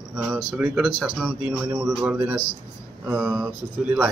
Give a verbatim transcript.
सगळीकडेच शासनाने तीन महिने मुदतवाढ देण्यास सुचविलेलं आहे.